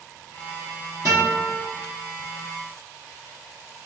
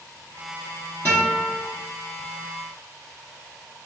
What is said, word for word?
(no speech)